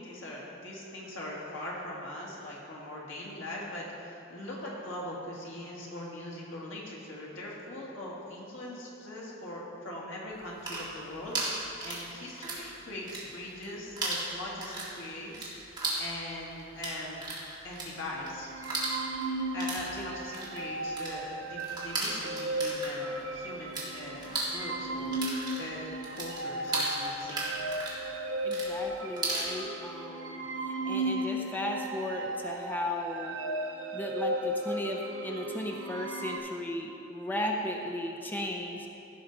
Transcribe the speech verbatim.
these are these things are far from us, like from our daily lives, but look at global cuisines or music or literature. They're full of influences for from every country of the world, and history creates bridges as much as it creates and um, and divides. Uh, as much as it creates uh, div- division between uh, human uh, groups or uh, cultures and civilizations. Exactly right. Um, and, and just fast forward to how the like the twentieth in the twenty-first century rapidly changed